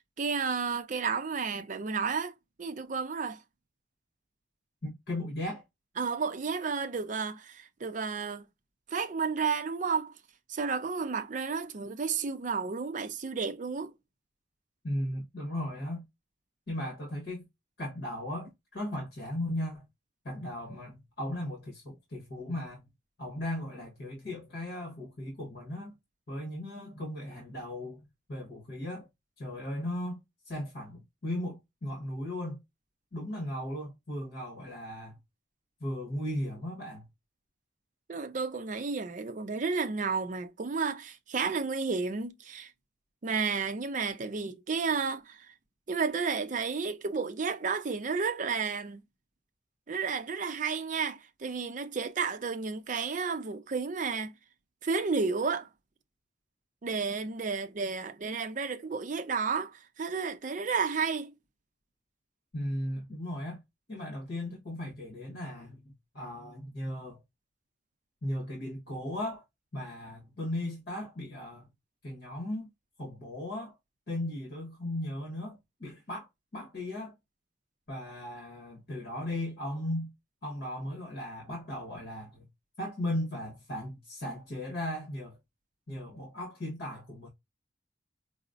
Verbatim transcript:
cái ờ, cây đảo mà bạn vừa nói á, cái gì tôi quên mất rồi. Cái bộ giáp. Ở bộ giáp ờ, được ờ, được ờ, phát minh ra đúng không? Sau đó có người mặc lên đó, trời ơi, tôi thấy siêu ngầu luôn bạn, siêu đẹp luôn á. Ừ, đúng rồi á, nhưng mà tôi thấy cái cạch đầu á rất hoành tráng luôn nha. Cạch đầu mà ông là một tỷ phú, tỷ phú mà ông đang gọi là giới thiệu cái ờ, vũ khí của mình á với những ờ, công nghệ hàng đầu về vũ khí á. Trời ơi, nó san phẳng nguyên một ngọn núi luôn, đúng là ngầu luôn, vừa ngầu gọi là vừa nguy hiểm á bạn. Rồi tôi cũng thấy như vậy, tôi cũng thấy rất là ngầu mà cũng ờ, khá là nguy hiểm. Mà nhưng mà tại vì cái ờ, nhưng mà tôi lại thấy cái bộ giáp đó thì nó rất là rất là rất là hay nha, tại vì nó chế tạo từ những cái ờ, vũ khí mà phế liệu á, để để để để làm ra được cái bộ giáp đó. Thế tôi lại thấy rất là hay. Ừ, đúng rồi á, nhưng mà đầu tiên tôi cũng phải kể đến là ờ, nhờ nhờ cái biến cố á, mà Tony Stark bị ờ, cái nhóm khủng bố á, tên gì tôi không nhớ nữa, bị bắt bắt đi á, và từ đó đi ông ông đó mới gọi là bắt đầu gọi là phát minh và phản sáng chế ra nhờ nhờ bộ óc thiên tài của mình.